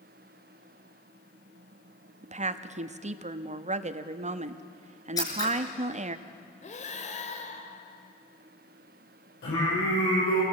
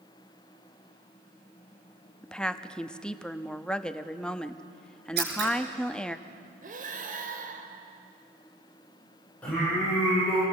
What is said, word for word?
The path became steeper and more rugged every moment, and the high hill air